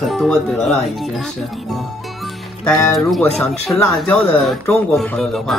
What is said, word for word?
可多得了，已经是。大家如果想吃辣椒的中国朋友的话，